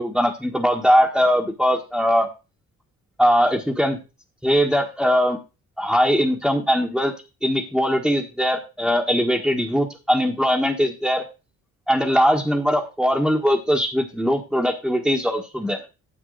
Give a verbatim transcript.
gonna think about that uh, because uh, uh, if you can say that uh, high income and wealth inequality is there, uh, elevated youth unemployment is there, and a large number of formal workers with low productivity is also there.